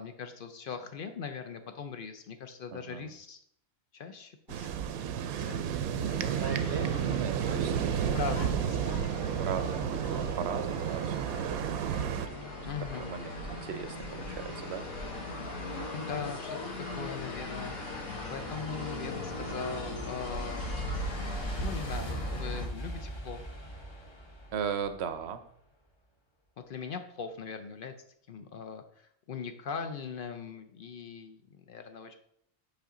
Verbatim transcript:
Мне кажется, вот сначала хлеб, наверное, потом рис. Мне кажется, даже Ага. рис чаще. Знаете, Правда. правда, ну, по-разному, да, всё. Такой Мгм. момент интересный получается, да? Да, что-то такое, наверное. Поэтому я бы сказал, а, ну, не знаю, вы любите плов? Э, да. Вот для меня плов, наверное, является таким, а, уникальным и, наверное, очень